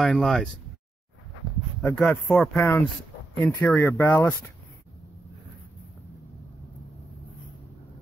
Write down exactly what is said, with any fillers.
lies. I've got four pounds interior ballast.